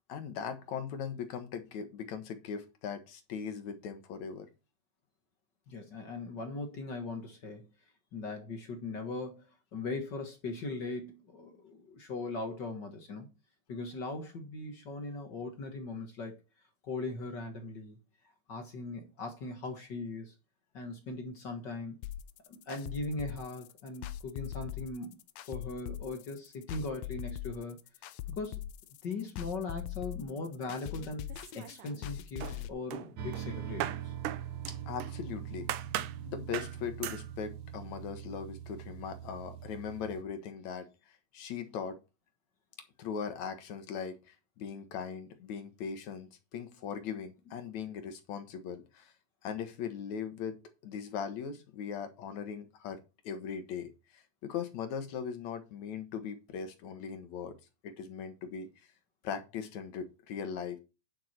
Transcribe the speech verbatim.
and that confidence becomes a gift becomes a gift that stays with them forever. Yes, and, and one more thing I want to say, that we should never wait for a special date uh, show love to our mothers, you know, because love should be shown in our ordinary moments, like calling her randomly, asking asking how she is, and spending some time, and giving a hug, and cooking something for her, or just sitting quietly next to her, because these small acts are more valuable than This is my time. expensive gifts or big celebrations. Absolutely. The best way to respect a mother's love is to remi- uh, remember everything that she taught through her actions, like being kind, being patient, being forgiving, and being responsible. And if we live with these values, we are honoring her every day. Because mother's love is not meant to be praised only in words, it is meant to be practiced in re- real life.